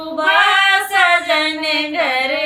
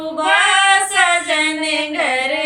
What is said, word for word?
सजन घर